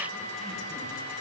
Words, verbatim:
(no speech)